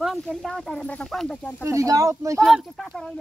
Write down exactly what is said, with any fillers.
काम केली गावात आले बरं का काम बचान काम का करायला